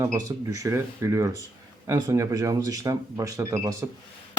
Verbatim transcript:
basıp düşürebiliyoruz. En son yapacağımız işlem başlata basıp